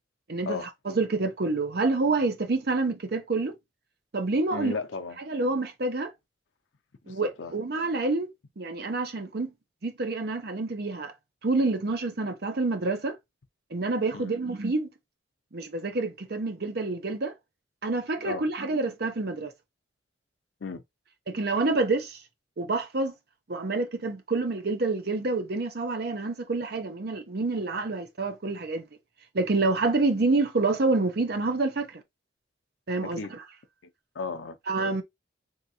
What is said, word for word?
إن أنت آه. تحفّظ له الكتاب كلّه، هل هو هيستفيد فعلًا من الكتاب كلّه؟ طَب ليه ما إمم، لأ أقولوش طبعًا. الحاجة اللي هو محتاجها و بالضبط آه. ومع العلم يعني أنا عشان كنت دي الطريقة اللي أنا اتعلّمت بيها طول الاتناشر سَنة بتاعة المدرسة، إن أنا باخد إمم. المفيد، مش باذاكر الكتاب من الجلدة للجلدة، أنا فاكرة آه. كل حاجة درستها في المدرسة. إمم. لكن لو أنا بادِش وباحفظ وعمّالة الكتاب كلّه من الجلدة للجلدة والدنيا صعبة عليّا، أنا هانسى كل حاجة، مين ال مين اللي عقله هيستوعب كل الحاجات دي؟ لكن لو حد بيدّيني الخلاصة والمفيد، أنا هافضل فاكرة، فاهم قصدي؟ أكيد، أكيد. آه، آه. آمم